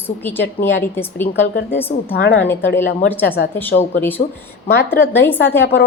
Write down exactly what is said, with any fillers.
સૂકી ચટણી આ રીતે સ્પ્રિંકલ કરી દઈશું, ધાણા અને તળેલા મરચાં સાથે સર્વ કરીશું. માત્ર દહીં સાથે આ પરોઠા